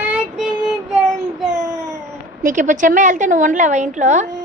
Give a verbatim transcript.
నీకు ఇప్పుడు చెమ్మ వెళ్తే నువ్వు ఉండలేవా ఇంట్లో?